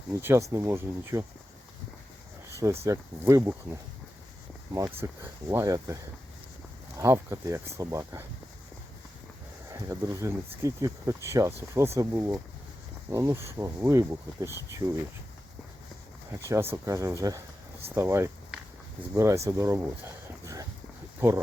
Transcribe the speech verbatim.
Час не можу нічого. Щось як вибухне. Максик лаяти, гавкати як собака. Я дружини, скільки хоч часу, що це було? Ну ну що, вибухи, ти ж чуєш. А часу, каже, вже вставай, збирайся до роботи. Вже пора.